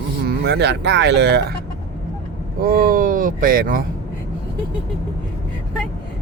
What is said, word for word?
เหมือนอยากได้เลยอ่ะโอ้เป็ดเนาะ